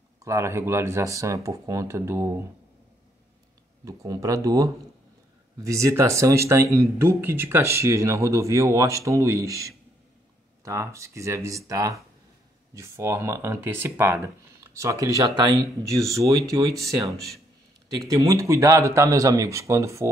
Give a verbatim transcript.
Claro, a regularização é por conta do, do comprador. Visitação está em Duque de Caxias, na rodovia Washington Luiz. Tá? Se quiser visitar de forma antecipada. Só que ele já está em dezoito mil e oitocentos. Tem que ter muito cuidado, tá, meus amigos, quando for